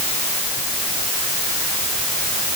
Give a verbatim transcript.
(no speech)